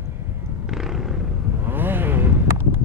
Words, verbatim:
(no speech)